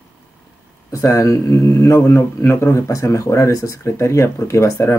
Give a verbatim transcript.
O sea, no, no, no creo que pase a mejorar esa secretaría porque bastará